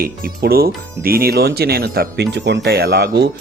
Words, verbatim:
ఇప్పుడు దీనిలోంచి నేను తప్పించుకుంటే ఎలాగూ